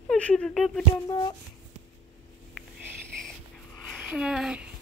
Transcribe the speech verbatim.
I should have never done that. Uh,